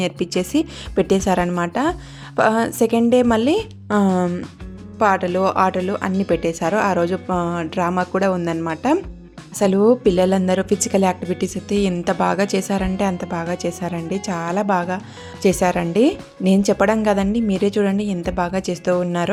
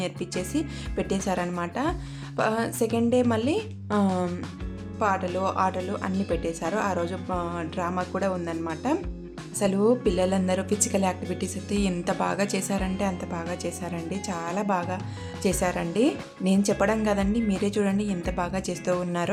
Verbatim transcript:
నేర్పించేసి పెట్టేశారనమాట. Second day మళ్ళీ పాటలు ఆటలు అన్నీ పెట్టేశారు. ఆ రోజు డ్రామా కూడా ఉందన్నమాట. అసలు పిల్లలందరూ ఫిజికల్ యాక్టివిటీస్ అయితే ఎంత బాగా చేశారంటే అంత బాగా చేశారండి. చాలా బాగా చేశారండి. నేను చెప్పడం కదండి, మీరే చూడండి ఎంత బాగా చేస్తూ ఉన్నారు.